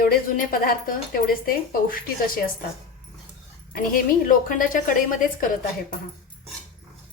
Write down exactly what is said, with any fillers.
तेवढे जुने पदार्थ तेवढेच ते पौष्टिक असे असतात. आणि हे मी लोखंडाच्या कढईमध्येच करत आहे पहा.